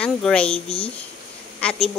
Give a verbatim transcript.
ang gravy at ibu